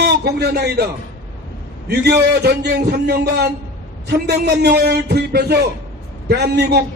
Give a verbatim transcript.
공산당이다. 육이오 전쟁 삼 년간 삼백만 명을 투입해서 대한민국